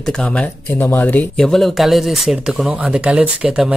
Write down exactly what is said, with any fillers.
எடுத்துக்காம இந்த மாதிரி எவ்வளவு கேலரிஸ் எடுத்துக்கணும் அந்த கேலரிஸ்க்கு ஏற்ற மாதிரி